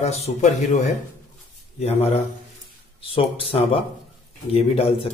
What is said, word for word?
हमारा super hero है ये हमारा सोक्ड सांबा, ये भी डाल सकते